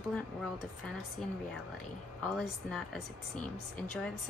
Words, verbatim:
World of fantasy and reality. All is not as it seems. Enjoy this